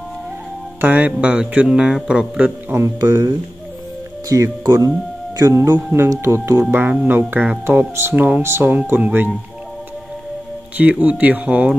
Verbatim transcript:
tai bờ chun na proprut om pứ chia cún chun nút nâng tổ tu ban nấu cà top snong song cồn vinh chia ưu ti hó